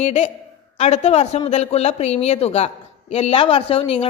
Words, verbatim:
പിന്നീട് അടുത്ത വർഷം മുതൽക്കുള്ള പ്രീമിയ തുക എല്ലാ വർഷവും നിങ്ങൾ